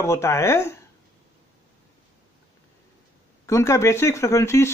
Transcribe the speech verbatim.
होता है कि उनका बेसिक फ्रीक्वेंसी